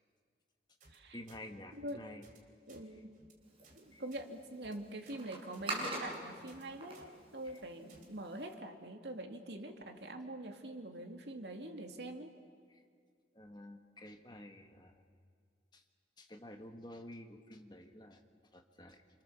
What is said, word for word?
Phim hay, nhạc cũng hay. Ừ. Công nhận cái phim này có mấy cái bản phim hay đấy. Tôi phải mở hết cả cái, tôi phải đi tìm hết cả cái album nhạc phim của cái phim đấy để xem ấy. À, cái bài cái bài Don't Worry của phim đấy là đoạt giải